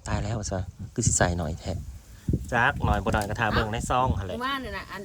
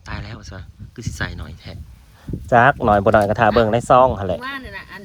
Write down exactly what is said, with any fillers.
ตายแล้วซะคือสิใส่หน่อยแท้จักหน่อยบ่หน่อยกระทาเบิ่งได้ซ่องหั่นแหละ